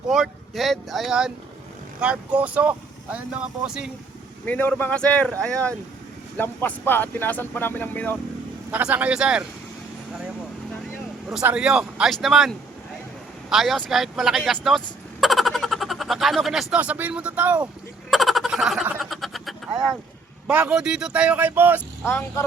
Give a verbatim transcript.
Port head, ayan. Carb Coso, ayan mga bossing. Minor mga sir, ayan. Lampas pa at tinasan pa namin ng minor. Nakasaan kayo sir? Rosario po. Rosario. Rosario, ayos naman. Ayos kahit malaki gastos. Magkano kinastos? Sabihin mo totoo. Ayan. Bago dito tayo kay boss. Ang